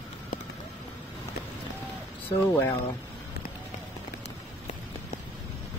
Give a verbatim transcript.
So well.